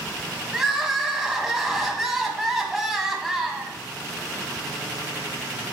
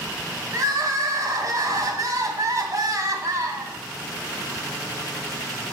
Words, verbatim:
(no speech)